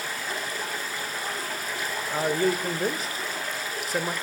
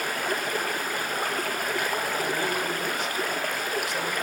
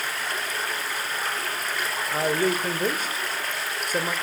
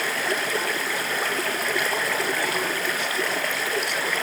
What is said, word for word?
Ah, leuk geweest. Zeg maar.